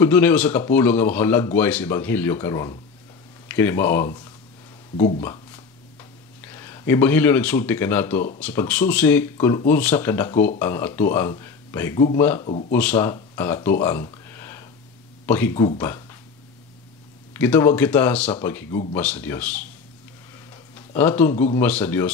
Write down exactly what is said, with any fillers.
Kung doon ay usa ka pulo nga mahalagway sa Ebanghelyo karon, kini mao ang gugma. Ang Ebanghelyo nagsulti kanato sa pagsusi kung unsa kadako ang ato ang pahigugma o unsa ang ato ang paghigugma. Gitawag kita sa paghigugma sa Dios. Ang atong gugma sa Dios